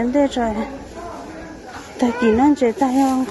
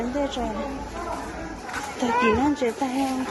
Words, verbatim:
Đây rồi. Ta kỹ năng chế tay không?